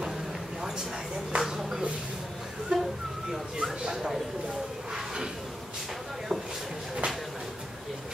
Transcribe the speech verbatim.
聊起来的你好可。